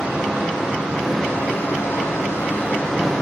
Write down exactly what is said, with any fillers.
(no speech)